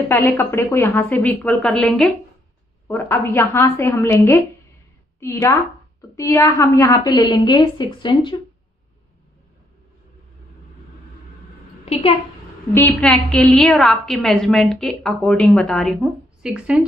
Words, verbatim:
पहले कपड़े को यहाँ से भी इक्वल कर लेंगे और अब यहाँ से हम लेंगे तीरा। तो तीरा हम यहाँ पे ले लेंगे सिक्स इंच। ठीक है, डीप नेक के लिए और आपके मेजरमेंट के अकॉर्डिंग बता रही हूँ, सिक्स इंच।